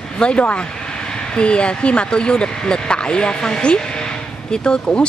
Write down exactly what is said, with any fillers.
Với đoàn thì khi mà tôi du lịch lịch tại Phan Thiết thì tôi cũng